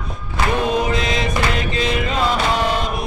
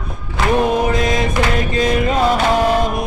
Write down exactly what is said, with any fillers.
घोड़े से गिर रहा हूँ।